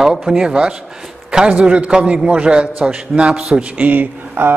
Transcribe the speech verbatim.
ponieważ każdy użytkownik może coś napsuć i